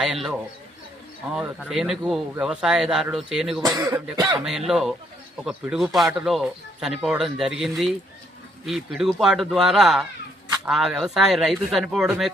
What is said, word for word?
సమయంలో చేనుకు వ్యవసాయదారుడు చేనుకు పోయినటువంటి సమయంలో ఒక పిడుగుపాటులో చనిపోవడం జరిగింది. ఈ పిడుగుపాటు ద్వారా ఆ వ్యవసాయ రైతు చనిపోవడమే